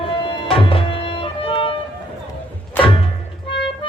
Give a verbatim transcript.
(no speech)